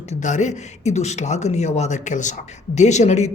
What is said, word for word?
ಇದು ಶ್ಲಾಘನೀಯವಾದ ಕೆಲಸ. ದೇಶ ನಡೆಯುತ್ತಿದೆ